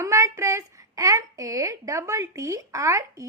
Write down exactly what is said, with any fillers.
Matrix M A T T R E